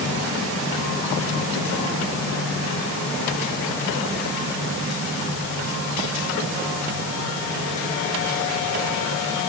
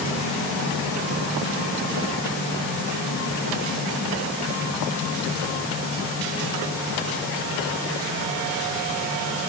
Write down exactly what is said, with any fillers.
(no speech)